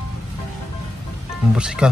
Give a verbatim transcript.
Membersihkan